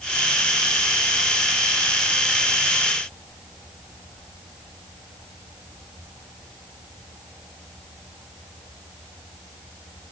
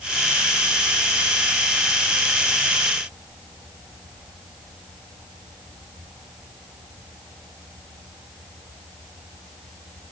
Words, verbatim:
(no speech)